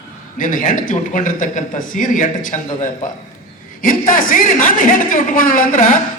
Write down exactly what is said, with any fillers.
ನಿನ್ನ ಹೆಂಡತಿ ಉಟ್ಕೊಂಡಿರ್ತಕ್ಕಂಥ ಸೀರೆ ಎಷ್ಟು ಚಂದ ಅದಪ್ಪ. ಇಂಥ ಸೀರೆ ನಾನು ಹೆಂಡತಿ ಉಟ್ಕೊಂಡಳ ಅಂದ್ರ